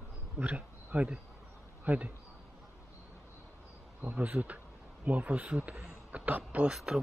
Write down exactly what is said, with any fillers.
Vrea, haide, haide. M-a văzut, m-a văzut. Câta păstră